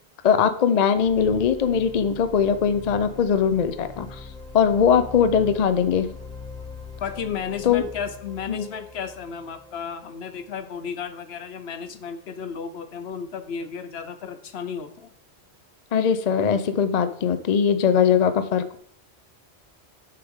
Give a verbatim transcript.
आपको मैं नहीं मिलूँगी तो मेरी टीम का कोई ना कोई इंसान आपको ज़रूर मिल जाएगा और वो आपको होटल दिखा देंगे। बाकी मैनेजमेंट तो, कैसा मैनेजमेंट कैसा है मैम आपका? हमने देखा है बॉडीगार्ड वगैरह जो मैनेजमेंट के जो लोग होते हैं वो उनका बिहेवियर ज़्यादातर अच्छा नहीं होता। अरे सर ऐसी कोई बात नहीं होती, ये जगह जगह का फ़र्क